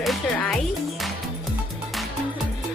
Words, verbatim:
Is your eyes?